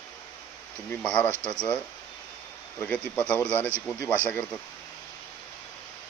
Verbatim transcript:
तुम्ही महाराष्ट्राचं प्रगतीपथावर जाण्याची कोणती भाषा करतात?